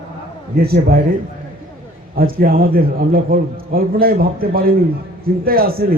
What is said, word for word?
গেছে বাইরে। আজকে আমাদের আমরা কল্পনায় ভাবতে পারিনি, চিন্তায় আসেনি